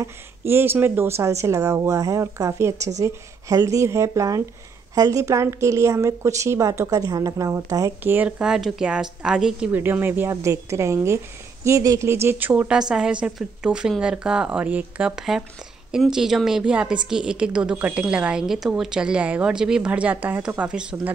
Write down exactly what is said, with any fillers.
ये इसमें दो साल से लगा हुआ है और काफ़ी अच्छे से हेल्दी है प्लांट। हेल्दी प्लांट के लिए हमें कुछ ही बातों का ध्यान रखना होता है केयर का, जो कि आज आगे की वीडियो में भी आप देखते रहेंगे। ये देख लीजिए छोटा सा है, सिर्फ टू फिंगर का, और ये कप है। इन चीज़ों में भी आप इसकी एक एक दो दो कटिंग लगाएंगे तो वो चल जाएगा, और जब ये भर जाता है तो काफ़ी सुंदर